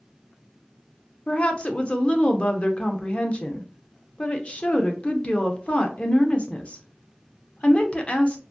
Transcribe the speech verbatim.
Perhaps it was a little above their comprehension, but it showed a good deal of thought and earnestness. I meant to ask